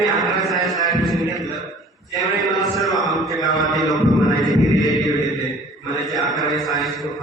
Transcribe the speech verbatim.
त्यावेळी मला सर्व आमच्या गावातील लोक म्हणायचे की रिलेटिव्ह येते मला जे अकरावी सायन्स